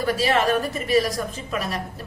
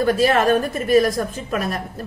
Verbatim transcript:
பத்தியா அதை வந்து திருப்பி இதுல சப்ஸ்டிட் பண்ணுங்க.